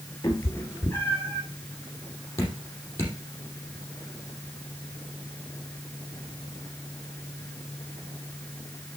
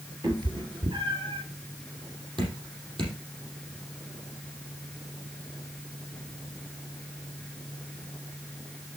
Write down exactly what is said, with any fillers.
(no speech)